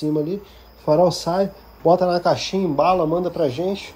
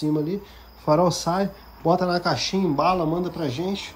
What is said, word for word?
cima ali. O farol sai, bota na caixinha, embala, manda pra gente.